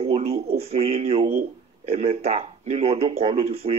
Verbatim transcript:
Sanwó-Olú ó fún yín ní owó ẹ̀mẹ́ta nínú ọdún kan ló ti fún yín